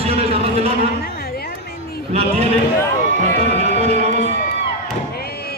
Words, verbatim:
de Arrandelana la tiene, vamos.